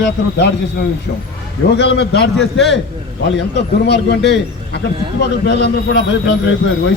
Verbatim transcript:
దాడి చేసిన విషయం యువకుల మీద దాడి చేస్తే వాళ్ళు ఎంత దుర్మార్గం అంటే అక్కడ చుట్టుపక్కల ప్రజలందరూ కూడా భయప్రాంతులు అయిపోయారు.